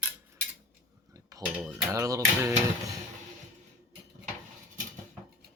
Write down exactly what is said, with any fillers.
Pull it out a little bit.